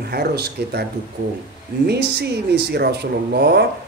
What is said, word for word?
harus kita dukung. Misi-misi Rasulullah